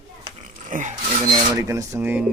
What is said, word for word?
এখানে আমার এখানে সঙ্গে